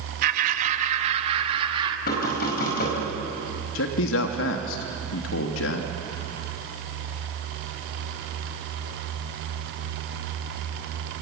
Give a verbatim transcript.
Check these out fast, he told Jack.